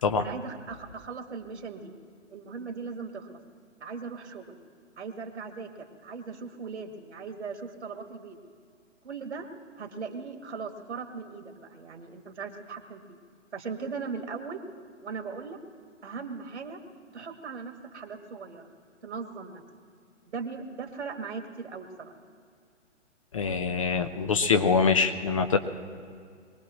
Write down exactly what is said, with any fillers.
أنا طبعًا. عايزة أخ أخ أخلّص الmission دي، المهمة دي لازم تخلص، عايزة أروح شغلي، عايزة أرجع أذاكر، عايزة أشوف ولادي، عايزة أشوف طلبات البيت، كل ده هتلاقيه خلاص فرط من إيدك بقى، يعني أنت مش عارف تتحكم فيه، فعشان كده أنا من الأول وأنا باقول لك أهم حاجة تحط على نفسك حاجات صغيرة، تنظّم نفسك، ده بي ده فرق معايا كتير أوي بصراحة. آآ بُصّي، هو ماشي أنا ت